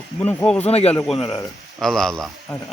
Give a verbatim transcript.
Bunun kokusuna gelir konuları. Allah Allah. Hani,